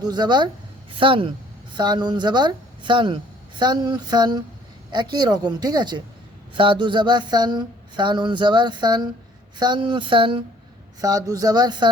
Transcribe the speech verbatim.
দু জবর সান, সা নুন জবর সান, সান সান, একই রকম, ঠিক আছে। সা দু জবর সান, সা নুন জবর সান, সান সান, সা দু জবর সান।